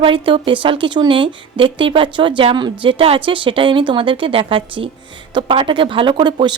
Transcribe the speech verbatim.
বাড়িতেও স্পেশাল কিছু নেই, দেখতেই পাচ্ছ, যা যেটা আছে সেটাই আমি তোমাদেরকে দেখাচ্ছি। তো পাটাকে ভালো করে পরিষ্কার